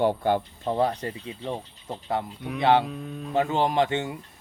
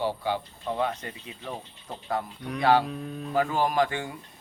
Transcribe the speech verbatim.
ประกอบกับภาวะเศรษฐกิจโลกตกต่ำทุกอย่างมารวมมาถึง